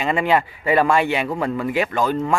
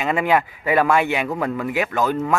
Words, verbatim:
anh em nha. Đây là mai vàng của mình, mình ghép loại